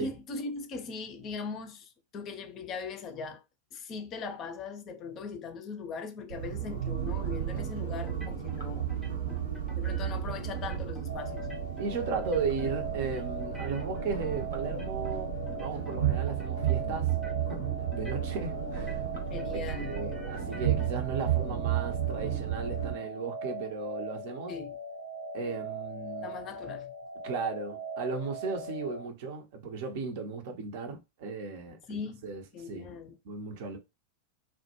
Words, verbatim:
Eh, ¿Tú sientes que sí, digamos, tú que ya, ya vives allá, sí te la pasas de pronto visitando esos lugares? Porque a veces en que uno viviendo en ese lugar como que no, de pronto no aprovecha tanto los espacios. Y yo trato de ir eh, a los bosques de Palermo, vamos, por lo general hacemos fiestas de noche. Genial. Eh, así que quizás no es la forma más tradicional de estar en el bosque, pero lo hacemos. Sí, Eh, la más natural. claro, a los museos sí voy mucho, porque yo pinto, me gusta pintar. eh, Sí, entonces sí, genial. voy mucho a los